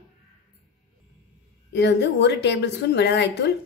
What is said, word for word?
இது வந்து ஒரு டேபிள் ஸ்பூன் மிளகாய்த்தூள்,